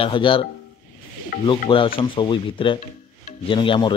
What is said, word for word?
हजार लोक पूरा अच्छा सब भितर जेन कि आम